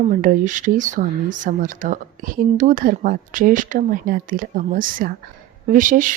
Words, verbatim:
मंडळी श्री स्वामी समर्थ. हिंदू धर्मात ज्येष्ठ महिन्यातील अमावस्या विशेष